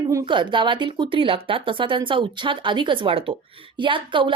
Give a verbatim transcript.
हुंकर गावातील कुत्री लागतात तसा त्यांचा उच्छाद अधिकच वाढतो. यात कौला